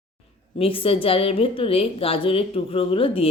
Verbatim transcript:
mixer জারের ভেতরে গাজরের টুকরোগুলো দিয়ে